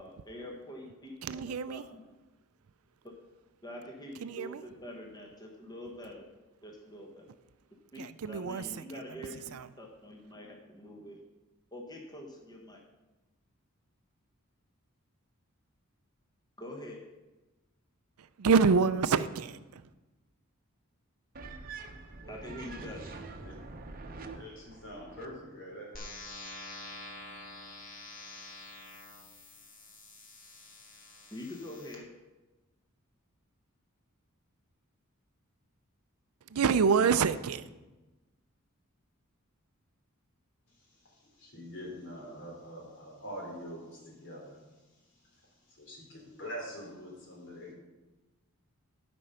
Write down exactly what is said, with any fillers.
Can you hear me? Can you hear me? Better than that. Just a little better. Just a little better. Yeah, give me one second. Let me see something. You might have to move it. Or get close to your mic. Go ahead. Give me one second. I think he does. Yeah, she sounds perfect at that. You can go ahead. Give me one second. She getting uh, uh, uh, audios together so she can bless us with some of their